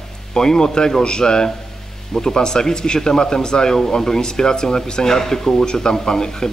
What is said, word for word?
Pomimo tego, że, bo tu pan Sawicki się tematem zajął, on był inspiracją napisania artykułu, czy tam pan chyba